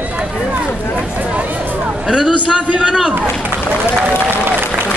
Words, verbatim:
Radoslav Ivanov.